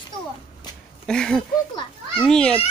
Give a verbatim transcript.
Что? Кукла? Нет.